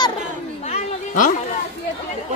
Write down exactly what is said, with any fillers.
¿Ah?